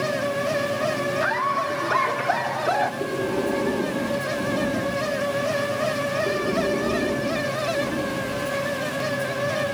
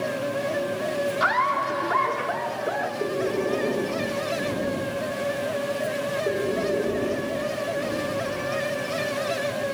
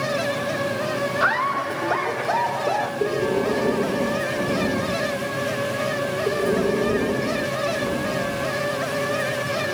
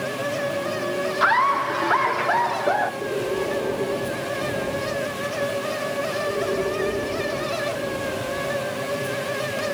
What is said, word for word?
(no speech)